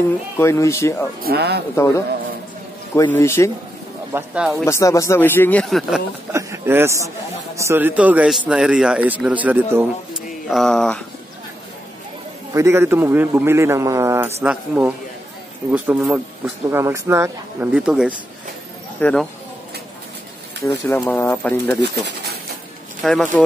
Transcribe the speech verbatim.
Koin wishing ah, tahu tu? Koin wishing? Basta wishing. Basta basta wishing yan. Yes. So dito guys na area is meron sila ditong uh, pwede ka dito bumili ng mga snack mo. Kung gusto mo mag gusto ka mag-snack, nandito guys. Ayan o. Meron sila mga paninda dito. Hi Mako.